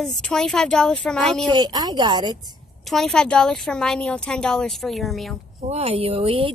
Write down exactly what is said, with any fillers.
twenty-five dollars for my okay, meal. Okay, I got it. twenty-five dollars for my meal, ten dollars for your meal. Why, you